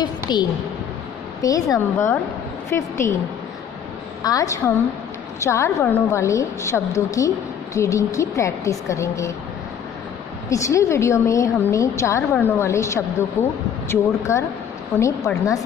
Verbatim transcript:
Fifteen, page number fifteen. आज हम चार वर्णों वाले शब्दों की रीडिंग की प्रैक्टिस करेंगे। पिछली वीडियो में हमने चार वर्णों वाले शब्दों को जोड़कर उन्हें पढ़ना